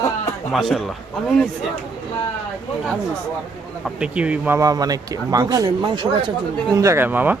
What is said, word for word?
মাশাআল্লাহ। আমি নিছি আমি আপনি কি মামা মানে মাংস মাংস বেচার জন্য কোন জায়গায় মামা?